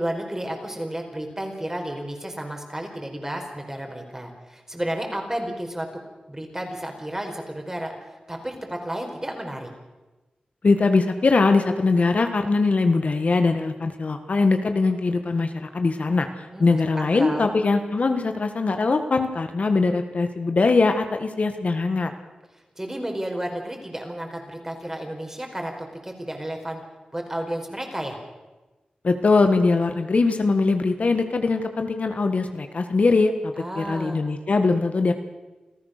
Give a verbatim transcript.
Luar negeri aku sering lihat berita yang viral di Indonesia sama sekali tidak dibahas negara mereka. Sebenarnya apa yang bikin suatu berita bisa viral di satu negara, tapi di tempat lain tidak menarik? Berita bisa viral di satu negara karena nilai budaya dan relevansi lokal yang dekat dengan kehidupan masyarakat di sana. Di Hmm, negara masuk lain, akal. topik yang sama bisa terasa nggak relevan karena beda referensi budaya atau isu yang sedang hangat. Jadi media luar negeri tidak mengangkat berita viral Indonesia karena topiknya tidak relevan buat audiens mereka ya? Betul, media luar negeri bisa memilih berita yang dekat dengan kepentingan audiens mereka sendiri. Topik viral di Ah, Indonesia belum tentu dia